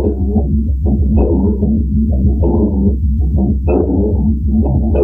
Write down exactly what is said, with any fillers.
(no speech)